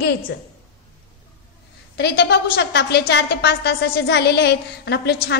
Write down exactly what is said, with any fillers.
घ्यायचं. तर इथे बघू शकता आपले चार ते पाच तासाचे झालेले आहेत आणि आपले छान